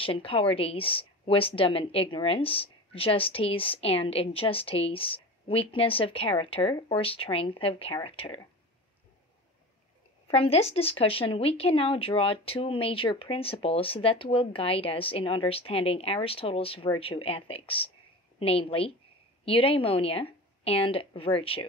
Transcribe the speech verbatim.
and cowardice, wisdom and ignorance, justice and injustice, weakness of character or strength of character. From this discussion, we can now draw two major principles that will guide us in understanding Aristotle's virtue ethics, namely, eudaimonia and virtue.